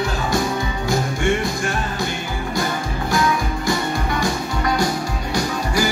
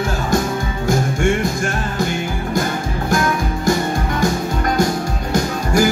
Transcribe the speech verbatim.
(no speech)